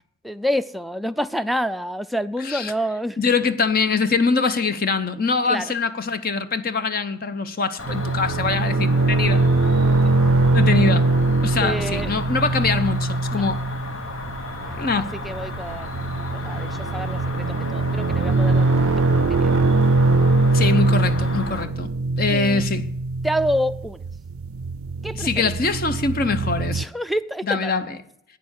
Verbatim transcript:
de eso, no pasa nada. O sea, el mundo no... Yo creo que también, es decir, el mundo va a seguir girando. No va claro. a ser una cosa de que de repente vayan a entrar los SWATs en tu casa, vayan a decir, detenida, detenida. O sea, sí, sí no, no va a cambiar mucho. Es como... Nah. Así que voy con, con la de yo saber los secretos de todos. Creo que le voy a poder dar un... Sí, muy correcto, muy correcto. Eh, sí. Te hago unas. Sí, que las tuyas son siempre mejores. Esta, esta dame, dame.